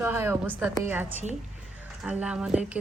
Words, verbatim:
সহায় অবস্থাতেই আছি। আল্লাহ আমাদেরকে